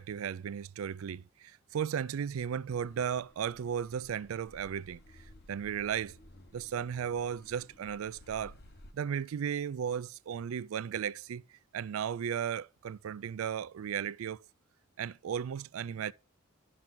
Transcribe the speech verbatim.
has been historically. For centuries, human thought the earth was the center of everything. Then we realized the sun have- was just another star. The Milky Way was only one galaxy, and now we are confronting the reality of an almost unimaginable